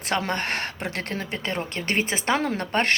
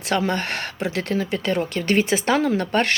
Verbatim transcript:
Саме про дитину п'яти років. Дивіться, станом на перше